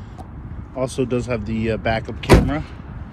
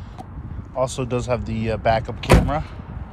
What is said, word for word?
Also does have the uh, backup camera.